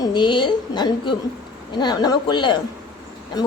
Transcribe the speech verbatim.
நீர் நன்கு நமக்குள்ள நம்ம